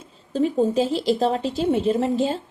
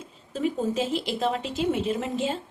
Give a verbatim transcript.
तुम्ही कोणत्याही एका वाटीचे मेजरमेंट घ्या